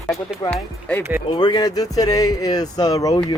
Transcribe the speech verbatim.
Back with the grind. Hey, what we're gonna do today is uh, roll you.